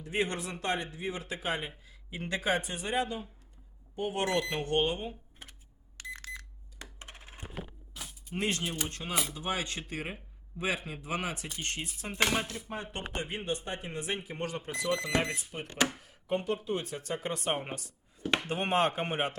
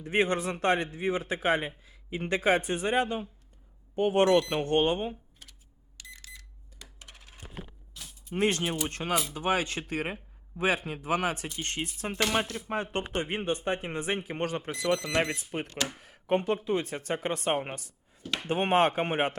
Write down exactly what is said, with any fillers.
Дві горизонталі, дві вертикалі. Індикацію заряду. Поворотну голову. Нижній луч у нас два і чотири. Верхній дванадцять і шість сантиметрів має. Тобто він достатньо низенький, можна працювати навіть з плиткою. Комплектується ця краса у нас двома акумуляторами.